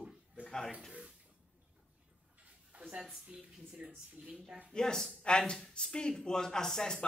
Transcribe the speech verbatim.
the character. Was that speed considered speeding back then? Yes, and speed was assessed by